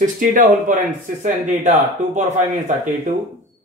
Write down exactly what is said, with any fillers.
six theta whole power n, six n theta, two power five means thirty-two.